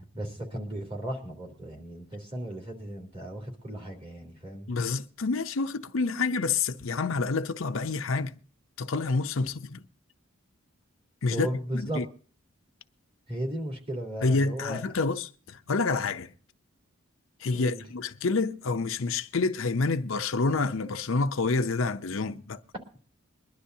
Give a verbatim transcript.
بس كان بيفرحنا برضو يعني. انت السنة اللي فاتت انت واخد كل حاجة يعني، فاهم؟ بالظبط ماشي، واخد كل حاجة، بس يا عم على الأقل تطلع بأي حاجة. تطلع موسم صفر، مش ده هو اللي بيقول لك ايه. بالظبط، هي دي المشكلة بقى اللي هي على هو. فكرة بص، أقول لك على حاجة. هي قول. المشكلة أو مش مشكلة هيمنة برشلونة إن برشلونة قوية زيادة عن اللزوم، لا.